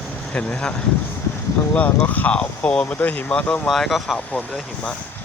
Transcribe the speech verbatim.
เห็นไหมฮะข้างล่างก็ขาวโพลนมาด้วยหิมะต้นไม้ก็ขาวโพลนมาด้วยหิมะ